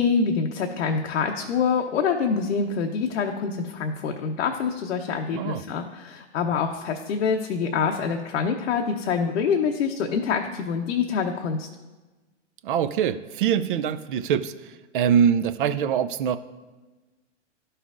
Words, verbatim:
wie dem Z K in Karlsruhe oder dem Museum für digitale Kunst in Frankfurt. Und da findest du solche Oh, Erlebnisse. Aber auch Festivals wie die Ars Electronica, die zeigen regelmäßig so interaktive und digitale Kunst. ah, okay. Vielen, vielen Dank für die Tipps. Ähm, da frage ich mich aber, ob es noch